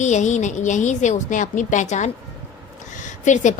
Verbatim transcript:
यहीं यहीं से उसने अपनी पहचान फिर से